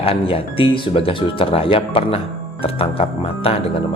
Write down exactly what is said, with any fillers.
An Yati sebagai susteraya pernah tertangkap mata dengan